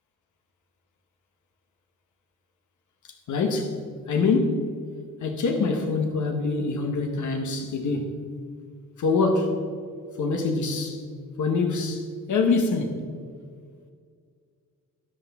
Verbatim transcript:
right? I mean, I check my phone probably a hundred times a day for work, for messages, for news, everything.